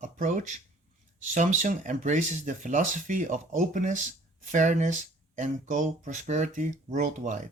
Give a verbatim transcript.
approach, Samsung embraces the philosophy of openness, fairness, and co-prosperity worldwide.